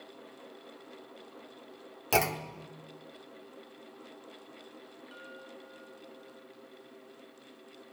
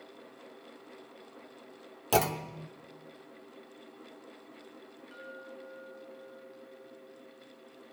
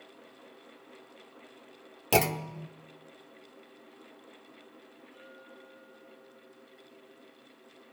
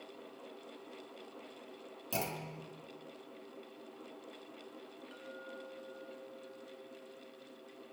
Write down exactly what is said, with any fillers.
(no speech)